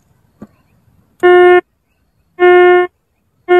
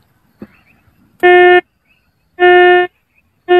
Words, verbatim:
(no speech)